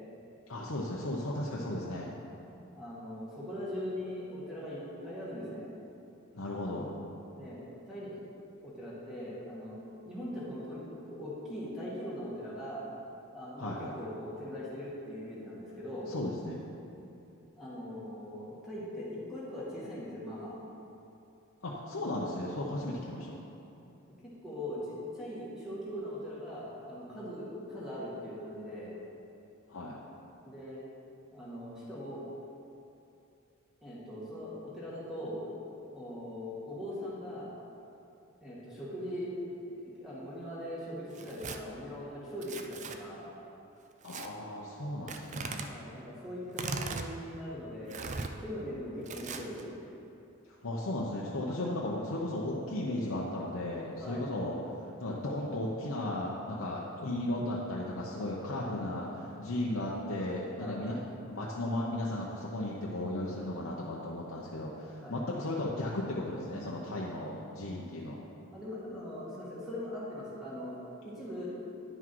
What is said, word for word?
あ、そうですね。そう、そう、確かにそうですね。あの、そこら中にお寺がいっぱいあるんですね。なるほど。で、タイのお寺って、あの、日本ってこの大きい大規模なお寺が、あの、はい、結構点在してるっていうイメージなんですけど、そうですね。あの、タイって一個一個は小さいんですよ、まあまあ。あ、そうなんですね。そう、初めて聞きました。結構ちっちゃい小規模なお寺が、あの、数、数あるっていう感じで、はい。で、あの、しかも、えっと、そのお寺だと、お、お坊さんが、えっと、食事、あの、お庭で食事したりとか、お庭を掃除したりとか、ああ、そうなんですね。なんかそういった感じになるので、そういうので結構面白いです。あ、そうなんですね。ちょっと私はなんか、それこそ大きいイメージがあったので、それこはい。そ、なんかドンと大きな、なんか銀色だったりとか、すごいカラフルな寺院があって、なんかみな、町の、ま、皆さんがそこに行ってこうお祈りするのかなとかって思ったんですけど、はい。全くそれとは逆ってことですね。そのタイの寺院っていうのは。あ、でも、あの、すみません。それも合ってます。あの、一部、